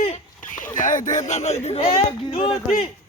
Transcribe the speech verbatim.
एक दो तीन